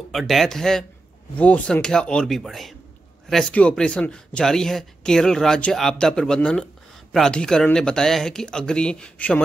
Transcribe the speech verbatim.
Death है वो संख्या और भी बढ़े। रेस्क्यू ऑपरेशन जारी है। केरल राज्य आपदा प्रबंधन प्राधिकरण ने बताया है कि अग्निशमन